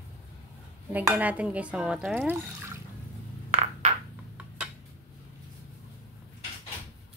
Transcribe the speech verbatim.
Lagyan natin guys ng water.